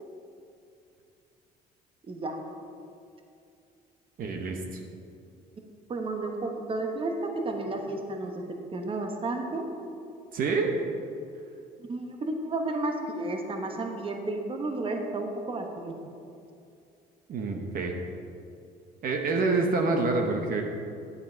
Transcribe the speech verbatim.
Y ya. Y listo. Fuimos de un poquito de fiesta, que también la fiesta nos decepcionó bastante. ¿Sí? Y yo creí que iba a haber más fiesta, más ambiente, y todos los lugares estaban un poco vacíos. Mm, sí. E- Ese sí está más raro porque